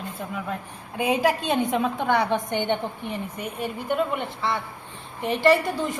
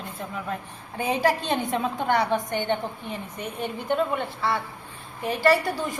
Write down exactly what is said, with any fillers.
এনেছে আপনার ভাই। আর এইটা কি এনেছে, আমার তো রাগ হচ্ছে, এই দেখো কি এনেছে, এর ভিতরে বলে শাক, তো এইটাই তো দুইশো